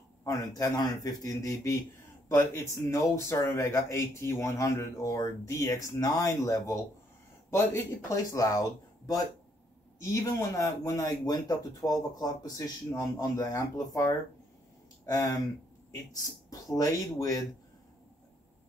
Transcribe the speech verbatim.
one ten, one fifteen D B, but it's no Sturm and Vega A T one hundred or D X nine level, but it, it plays loud. But even when I when I went up to twelve o'clock position on on the amplifier, um, it's played with